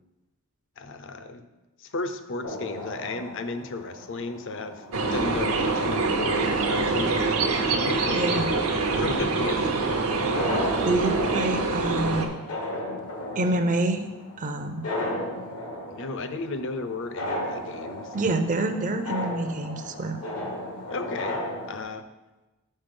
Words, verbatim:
Uh, for sports games, I, I am I'm into wrestling, so I have W W E Do you play um, M M A? Um, no, I didn't even know there were M M A games. Yeah, there there are M M A games as well. Okay. Uh,